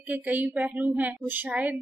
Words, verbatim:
के कई पहलू हैं, वो शायद